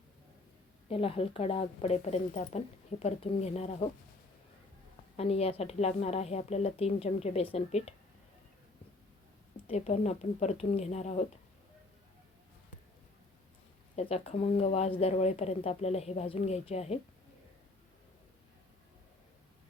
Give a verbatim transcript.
याला हलका डाग पडेपर्यंत आपण हे परतून घेणार आहोत. आणि यासाठी लागणार आहे आपल्याला तीन चमचे बेसन पीठ, ते पण आपण परतून घेणार आहोत. याचा खमंग वास दरवळेपर्यंत आपल्याला हे भाजून घ्यायचे आहे.